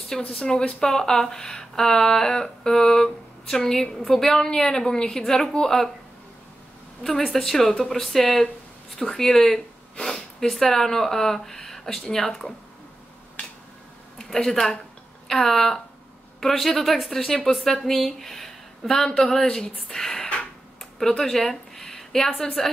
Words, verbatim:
Prostě on se se mnou vyspal a, a uh, třeba mě objal mě nebo mě chyt za ruku a to mi stačilo, to prostě v tu chvíli vystaráno a, a štěňátko. Takže tak. A proč je to tak strašně podstatný vám tohle říct? Protože já jsem se až